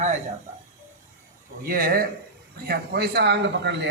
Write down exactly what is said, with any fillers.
खाया जाता है। तो ये कोई सा अंग पकड़ लिया